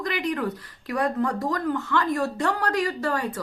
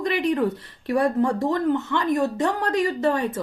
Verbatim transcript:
great heroes किंवा दोन महान योद्ध्यांमध्ये युद्ध व्हायचं